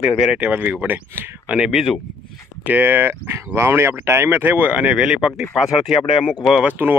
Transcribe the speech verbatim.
Variety વાવવી પડે. અને બીજું કે વાવણી આપણે ટાઈમે થઈ હોય અને વહેલી પાકતી પાછળથી આપણે અમુક વસ્તુનું